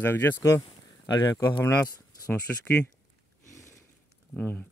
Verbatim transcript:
Tak dziecko, ale ja kocham nas, to są szyszki.